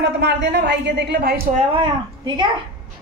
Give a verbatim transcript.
मत मार देना भाई के, देख ले भाई सोया हुआ है यहाँ, ठीक है।